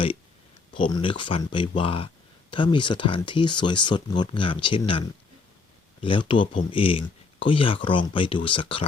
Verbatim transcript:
ผมนึกฝันไปว่าถ้ามีสถานที่สวยสดงดงามเช่นนั้นแล้วตัวผมเองก็อยากลองไปดูสักครั้ง